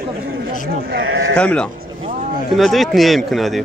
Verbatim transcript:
كامله. يمكن هذه اثنين، يمكن هذه